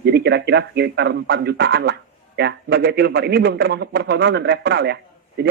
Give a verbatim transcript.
Jadi kira-kira sekitar empat jutaan lah ya sebagai silver. Ini belum termasuk personal dan referral ya.